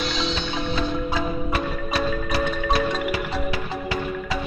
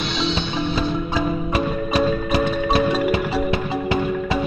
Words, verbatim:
(no speech)